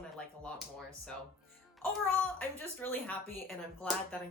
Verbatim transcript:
I like a lot more. So overall, I'm just really happy and I'm glad that I